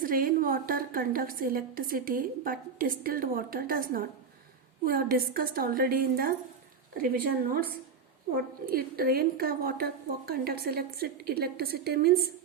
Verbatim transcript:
Rainwater conducts electricity but distilled water does not. We have discussed already in the revision notes. What it rain water conducts electricity, electricity means